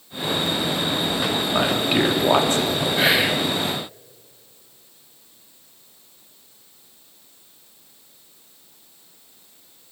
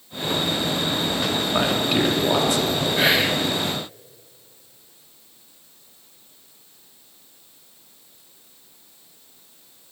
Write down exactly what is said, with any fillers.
My dear Watson.